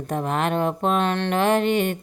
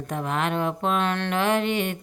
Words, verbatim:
Tawar Pandhari